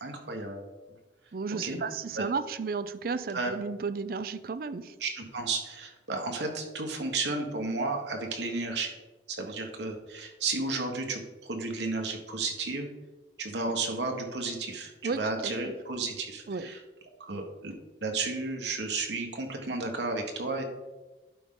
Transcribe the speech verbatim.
Incroyable. Bon, je OK, sais pas si bah ça marche, mais en tout cas, ça te donne heu une bonne énergie quand même. Je pense. Bah, en fait, tout fonctionne pour moi avec l'énergie. Ça veut dire que si aujourd'hui tu produis de l'énergie positive, tu vas recevoir du positif. Tu Ouais, vas tout à attirer fait. le positif. Ouais. Donc, heu, l là-dessus, je suis complètement d'accord avec toi et